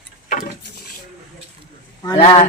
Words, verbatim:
Ala